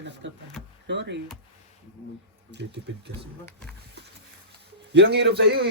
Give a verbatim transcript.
Laptop. Sorry. Titipid kasi. Yan ang hirap sa'yo eh.